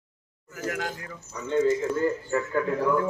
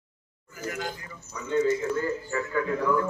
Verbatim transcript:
ಮೊನ್ನೆ vehicle bait ಕಟ್ಟಿದ್ರು